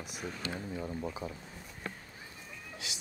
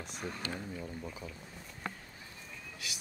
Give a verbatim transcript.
Hissetmeyelim, yarın bakarım.